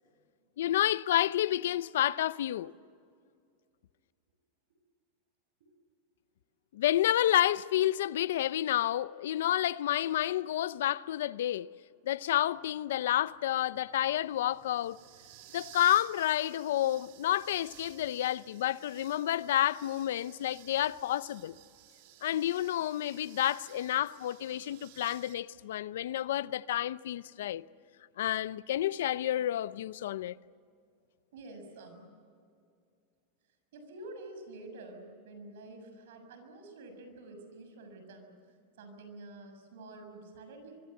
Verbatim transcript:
You know, it quietly becomes part of you. Whenever life feels a bit heavy now, you know, like my mind goes back to the day. The shouting, the laughter, the tired walkout, the calm ride home, not to escape the reality, but to remember that moments like they are possible. And you know, maybe that's enough motivation to plan the next one whenever the time feels right. And can you share your uh, views on it? Yes, uh, a few days later, when life had almost returned to its usual rhythm, something uh, small would suddenly